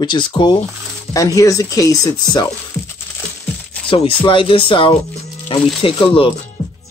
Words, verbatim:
which is cool. And here's the case itself. So we slide this out and we take a look